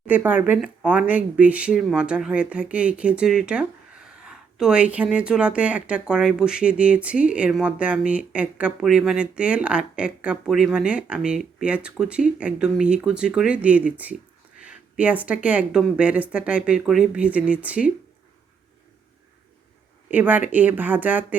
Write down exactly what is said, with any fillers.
দেখতে পারবেন অনেক বেশি মজার হয়ে থাকে এই খিচুড়িটা। তো এইখানে চুলাতে একটা কড়াই বসিয়ে দিয়েছি, এর মধ্যে আমি এক কাপ পরিমাণে তেল আর এক কাপ পরিমাণে আমি পেঁয়াজ কুচি একদম মিহি কুচি করে দিয়ে দিচ্ছি। পেঁয়াজটাকে একদম বেরেস্তা টাইপের করে ভেজে নিচ্ছি। এবার এ ভাজা